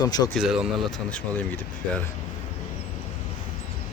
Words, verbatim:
Çok güzel, onlarla tanışmalıyım gidip bir ara.